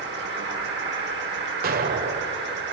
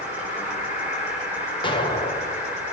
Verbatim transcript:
(no speech)